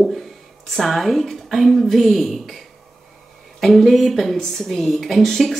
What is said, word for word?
zeigt ein Weg, ein Lebensweg, ein Schicksal.